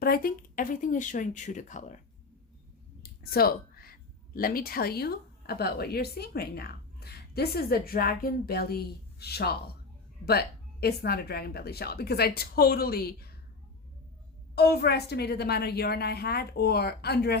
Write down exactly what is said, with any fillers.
but I think everything is showing true to color. So let me tell you about what you're seeing right now. This is the dragon belly shawl, but it's not a dragon belly shawl because I totally overestimated the amount of yarn I had or underestimated